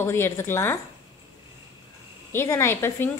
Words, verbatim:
பகுதி எடுத்துக்கலாம். இதை நான் இப்போ ஃபிங்கர்